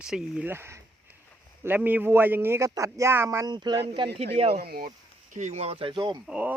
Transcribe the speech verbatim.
สี่แล้วและมีวัวอย่างนี้ก็ตัดหญ้ามันเพลินกันทีเดียวขี้งัวมาใส่ส้ม